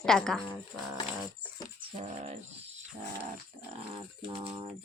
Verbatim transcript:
টাকা। পাঁচ ছয় সাত আট নয়